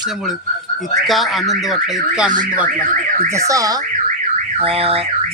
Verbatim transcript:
असल्यामुळे इतका आनंद वाटला इतका आनंद वाटला की जसा